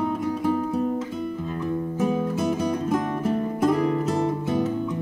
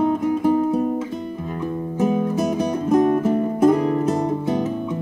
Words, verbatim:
(no speech)